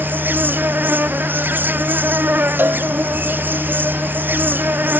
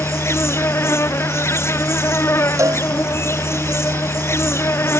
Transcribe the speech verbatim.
(no speech)